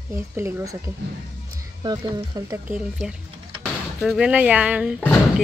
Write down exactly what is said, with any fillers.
Es peligroso aquí. Solo que me falta que limpiar. Pues bueno, ya